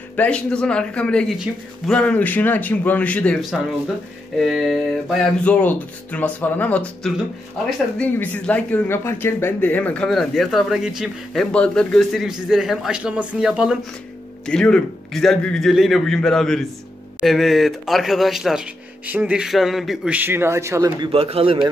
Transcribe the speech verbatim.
Ben şimdi o zaman arka kameraya geçeyim. Buranın ışığını açayım. Buranın ışığı da efsane oldu. Ee, bayağı bir zor oldu tutturması falan ama tutturdum. Arkadaşlar dediğim gibi siz like yorum yaparken ben de hemen kameranın diğer tarafına geçeyim. Hem balıkları göstereyim sizlere hem aşlamasını yapalım. Geliyorum. Güzel bir videoyla yine bugün beraberiz. Evet arkadaşlar. Şimdi şuranın bir ışığını açalım, bir bakalım.